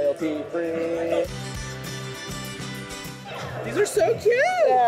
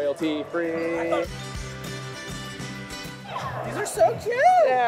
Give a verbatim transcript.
Royalty free. These are so cute! Yeah.